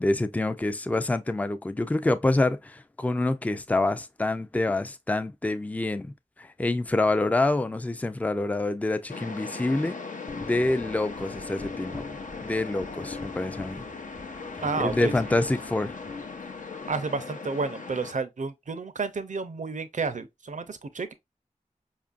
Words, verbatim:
de ese tiempo que es bastante maluco. Yo creo que va a pasar con uno que está bastante, bastante bien. E infravalorado, o no sé si está infravalorado, el de la chica invisible. De locos está ese tipo. De locos, me parece a mí. Ah, El de ok. Fantastic Four. Hace bastante bueno, pero o sea, yo, yo nunca he entendido muy bien qué hace. Solamente escuché que